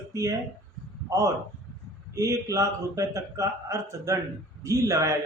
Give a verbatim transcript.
सकती है और एक लाख रुपए तक का अर्थदंड भी लगाया